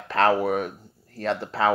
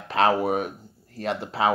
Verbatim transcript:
power. He had the power